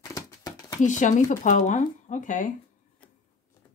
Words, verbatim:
He's shown me for part one. Okay.